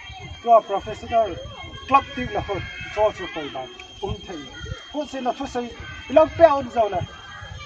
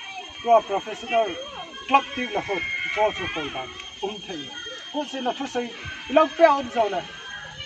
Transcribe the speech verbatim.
ก็ professional club ที่เราเขาโซ่สุดไปบ้างอุ้มเทียนพวกเซนเราทุกสิ่งเราเปรี้ยวจังเลย